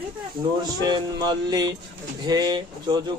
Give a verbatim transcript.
নূর সেন মাল্লি, ধে, যোজক